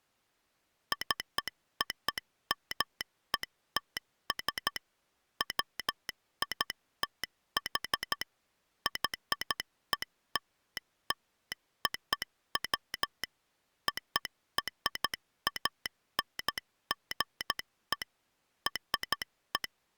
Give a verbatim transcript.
(no speech)